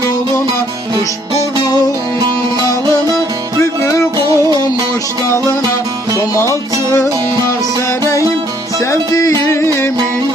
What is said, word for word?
yoluna, kuş burnunun alına, bülbül konmuş dalına. Som altınlar sereyim sevdiğimin